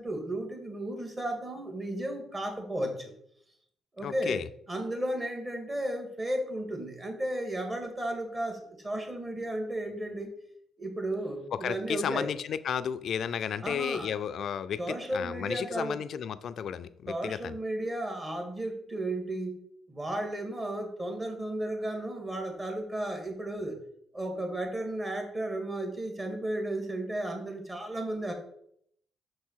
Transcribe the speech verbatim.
నూటికి నూరు శాతం నిజం కాకపోవచ్చు. ఓకే. ఓకే. అందులోనేంటంటే ఫేక్ ఉంటుంది. అంటే ఎవడి తాలూకా సోషల్ మీడియా అంటే ఏంటండి? ఇప్పుడు ఇవన్నీ ఒకరికి ఉంటాయి. సంబంధించింది కాదు ఏదన్నా గాని. అంటే అహా! ఎవ ఆహ్, వ్యక్తి సోషల్ ఆహ్, మీడియా మనిషికి తాలూకు సంబంధించింది మొత్తం అంతా గూడాని. సోషల్ వ్యక్తిగతాన్ని. మీడియా ఆబ్జెక్ట్ ఏంటి? వాళ్ళేమో తొందర తొందరగాను వాళ్ళ తాలూకా ఇప్పుడు ఒక వెటరన్ యాక్టర్ ఏమో వచ్చి చనిపోయాడనేసంటే అందరూ చాలామంది